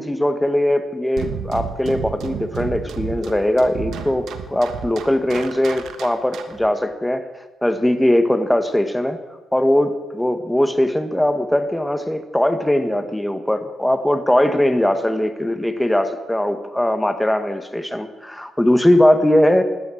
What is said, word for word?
चीज़ों के लिए ये आपके लिए बहुत ही डिफरेंट एक्सपीरियंस रहेगा। एक तो आप लोकल ट्रेन से वहाँ पर जा सकते हैं, नज़दीकी एक उनका स्टेशन है और वो वो वो स्टेशन पे आप उतर के वहाँ से एक टॉय ट्रेन जाती है ऊपर, आप वो टॉय ट्रेन जा सक लेके लेके जा सकते हैं और माथेरान हिल स्टेशन। और दूसरी बात यह है